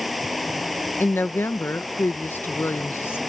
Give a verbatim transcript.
In November, previous to Williams'